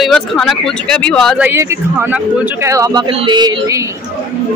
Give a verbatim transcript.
तो बस खाना खुल चुका है, अभी आवाज़ आई है कि खाना खुल चुका है, आप आके ले ली।